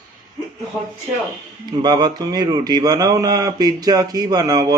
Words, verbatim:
বাবা তুমি রুটি বানাও না পিৎজা কি বানাও?